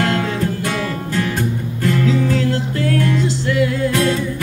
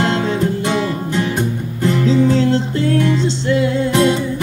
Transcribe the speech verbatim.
I didn't know you mean the things you said.